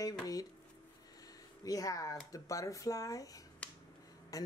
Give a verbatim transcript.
Read. We have the butterfly.